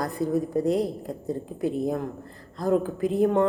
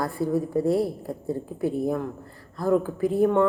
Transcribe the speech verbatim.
ஆசீர்வதிப்பதே கர்த்தருக்கு பிரியம். அவருக்கு பிரியமான